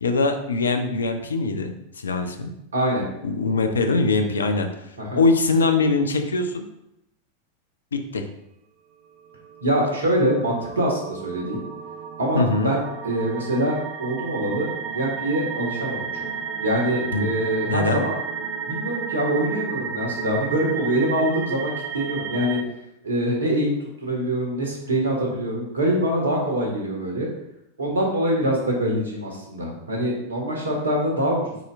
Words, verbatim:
Ya da UM UMP miydi silahın ismi? U UMP değil mi? U M P aynen. Hı hı. O ikisinden birini çekiyorsun. Bitti. Ya şöyle mantıklı aslında söylediğin. Hı Ama hı. ben e, mesela oldum olalı U M P'ye alışamadım çok. Yani e, her Neden? zaman bilmiyorum ki abi oynayamıyorum ya silahı. Bir garip oluyor. Elime aldığım zaman kilitleniyorum. Yani e, ne eğim tutturabiliyorum ne spreyini atabiliyorum. Gali bana daha kolay geliyor böyle. Ondan dolayı biraz da galiciyim aslında. Hani normal şartlarda daha ucuz.